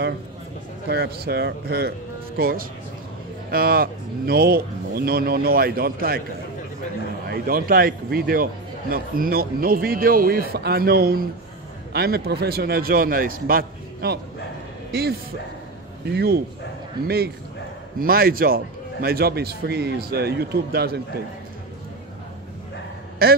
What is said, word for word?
Perhaps her, her of course. Uh, no, no, no, no, no, I don't like her. No, I don't like video. No, no, no video with unknown. I'm a professional journalist, but no, if you make my job, my job is free, is, uh, YouTube doesn't pay.